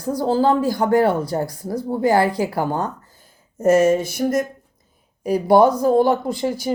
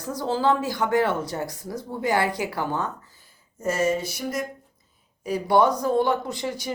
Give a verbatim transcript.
Ondan bir haber alacaksınız. Bu bir erkek ama. Ee, şimdi e, bazı Oğlak burçları için